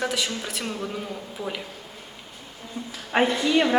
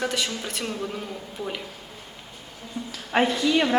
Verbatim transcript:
Сказати, що ми працюємо в одному полі. А які